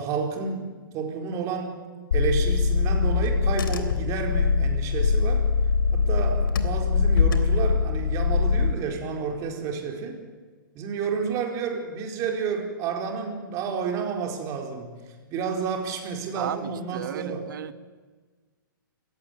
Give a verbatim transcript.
halkın, toplumun olan eleştirisinden dolayı kaybolup gider mi endişesi var. Hatta bazı bizim yorumcular, hani Yamalı diyoruz ya şu an orkestra şefi, bizim yorumcular diyor, bizce diyor Arda'nın daha oynamaması lazım. Biraz daha pişmesi lazım. Tamam işte, ondan sonra. Öyle, öyle.